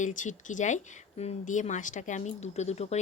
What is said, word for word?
তেল ছিটকে যায়। দিয়ে মাছটাকে আমি দুটো দুটো করে